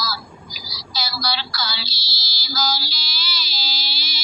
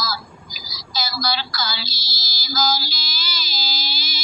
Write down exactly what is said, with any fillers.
একবার কালী বলে